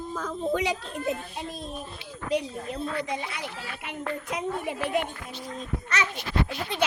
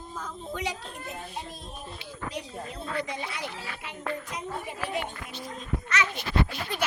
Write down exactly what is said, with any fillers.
Mahulake da dani bello ya mu da alƙalai kan do canji da bedari ani ate buku